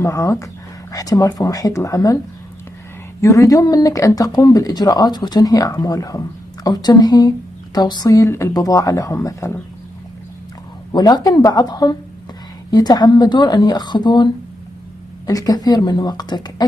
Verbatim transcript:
معك احتمال في محيط العمل يريدون منك أن تقوم بالإجراءات وتنهي أعمالهم أو تنهي توصيل البضاعة لهم مثلا، ولكن بعضهم يتعمدون أن يأخذون الكثير من وقتك.